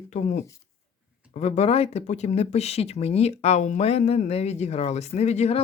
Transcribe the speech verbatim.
Тому вибирайте, потім не пишіть мені, а у мене не відігралось. Не відігралось.